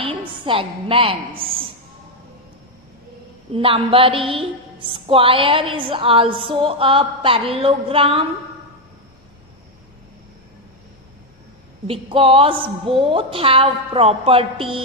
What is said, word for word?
segments. Number E, square is also a parallelogram because both have property